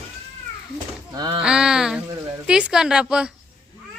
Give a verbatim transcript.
తీసుకొని రా పో.